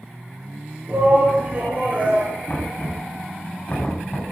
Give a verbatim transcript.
(no speech)